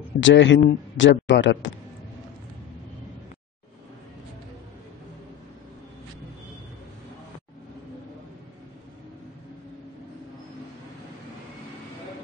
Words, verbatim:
Jai Hind, Jai Bharat.